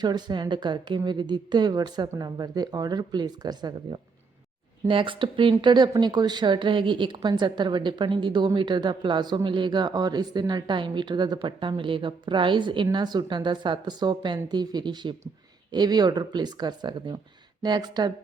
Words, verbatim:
Screenshot send ਕਰਕੇ ਮੇਰੇ ਦਿੱਤੇ ਹੋਏ WhatsApp ਨੰਬਰ ਤੇ ਆਰਡਰ ਪਲੇਸ ਕਰ ਸਕਦੇ ਹੋ। ਨੈਕਸਟ ਪ੍ਰਿੰਟਡ ਆਪਣੇ ਕੋਲ ਸ਼ਰਟ ਰਹੇਗੀ ਇੱਕ ਪੰਝੱਤਰ ਵੱਡੇ ਪਣੀ ਦੀ, ਦੋ ਮੀਟਰ ਦਾ ਪਲਾਜ਼ੋ ਮਿਲੇਗਾ ਔਰ ਇਸ ਦੇ ਨਾਲ ਢਾਈ ਮੀਟਰ ਦਾ ਦੁਪੱਟਾ ਮਿਲੇਗਾ। ਪ੍ਰਾਈਸ ਇਹਨਾਂ ਸੂਟਾਂ ਦਾ ਸੱਤ ਸੌ ਪੈਂਤੀ ਫ੍ਰੀ ਸ਼ਿਪ। ਇਹ ਵੀ ਆਰਡਰ ਪਲੇਸ ਕਰ ਸਕਦੇ ਹੋ। ਨੈਕਸਟ ਆ